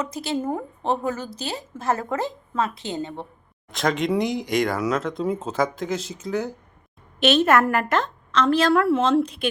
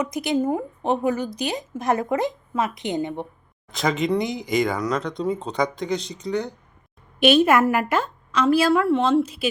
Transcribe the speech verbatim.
থেকে নুন ও হলুদ দিয়ে ভালো করে মাখিয়ে নেব। আচ্ছা গিন্নি, এই রান্নাটা তুমি কোথা থেকে শিখলে? এই রান্নাটা আমি আমার মন থেকে